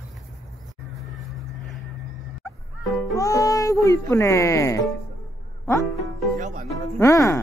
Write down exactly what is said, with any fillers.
아이고 이쁘네. 어? 응.